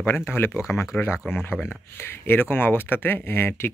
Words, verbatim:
পারেন তাহলে পোকামাকড়ের আক্রমণ হবে না। এরকম অবস্থাতে ঠিক